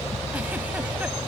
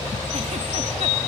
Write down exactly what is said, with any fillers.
(no speech)